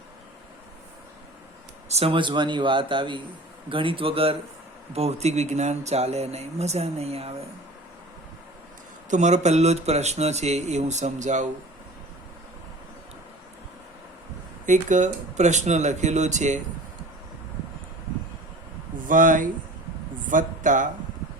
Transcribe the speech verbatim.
સમજવાની વાત આવી. ગણિત વગર ભૌતિક વિજ્ઞાન ચાલે નહીં, મજા નહીં આવે. તો મારો પહેલો જ પ્રશ્ન છે એ હું સમજાવું. એક પ્રશ્ન લખેલો છે, વાય વત્તા